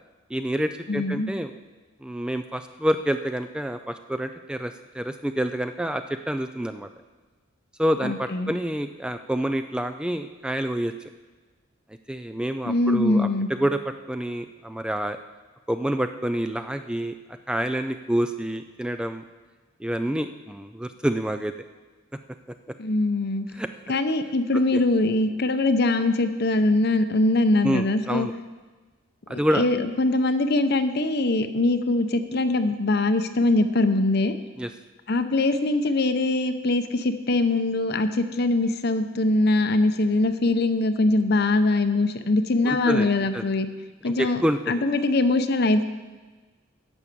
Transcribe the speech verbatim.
ఈ నీరేడు హుహు. చెట్టేంటంటే హ్మ్. మేము ఫస్ట్ ఫ్లోర్‌కెళ్తే గనక ఫస్ట్ ఫ్లోర్ అంటే టెర్రస్. టెర్రస్ మీదకెళ్తే గనక ఆ చెట్టు అందుతుందన్నమాట. సో, దాన్ని ఓకే. పట్టుకొని ఆహ్, కొమ్మని ఇటు లాగి కాయలు కోయొచ్చు. అయితే మేము అప్పుడు హుహు. ఆ పిట్టగోడ పట్టుకొని ఆహ్, మరి ఆ కొమ్మని పట్టుకొని లాగి ఆ కాయలన్నీ కోసి తినడం ఇవన్నీ హ్మ్. గుర్తుంది మాకైతే. హ్మ్. కానీ ఇప్పుడు ఓకే. మీరు ఇక్కడ గూడా జామ చెట్టు అది ఉన్న ఉందన్నారు హ్మ్. గదా! సో, అవును. అది గూడా. ఏ కొంతమందికేంటంటే మీకు చెట్లంటే బాగా ఇష్టమని జెప్పారు ముందే. యెస్. ఆ ప్లేస్ నుంచి వేరే ప్లేస్‌కి షిఫ్ట్ అయ్యే ముందు ఆ చెట్లని మిస్ అవుతున్నా అనేసి ఫీలింగ్ కొంచెం బాగా ఎమోషన్ అంటే ఉంటది. చిన్నవాళ్ళు గదా! ఉంటది. అప్పుడు కొంచెం ఇంకెక్కువుంటది. ఆటోమేటిక్‌గా ఎమోషనల్ అయి